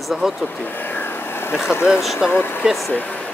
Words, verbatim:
לזהות אותי, מחדרי שטרות כסף